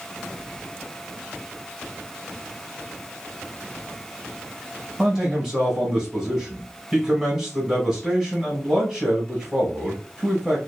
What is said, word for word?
Planting himself on this position, he commenced the devastation and bloodshed which followed to effect